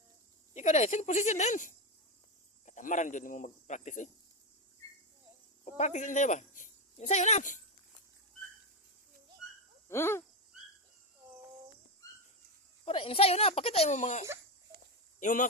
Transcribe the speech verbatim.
Ikaw dahil, sige, position din. Katamaran dyan mo mag-practice eh. Mag-practice din sa'yo ba? Yung sa'yo na. Hmm? Para, yung sa'yo na, pakita yung mga, yung mga